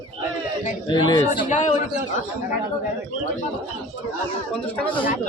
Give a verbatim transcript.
ইলিশ পঞ্চাশ টাকা